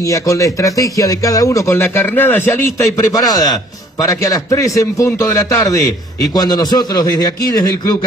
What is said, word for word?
Con la estrategia de cada uno, con la carnada ya lista y preparada para que a las tres en punto de la tarde, y cuando nosotros desde aquí, desde el Club